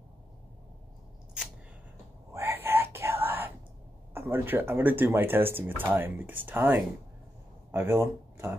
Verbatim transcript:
We're gonna kill him. I'm gonna try. I'm gonna do my testing with time because time. I villain time.